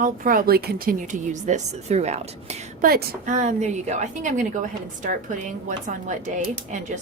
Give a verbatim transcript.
I'll probably continue to use this throughout. But um, there you go. I think I'm going to go ahead and start putting what's on what day and just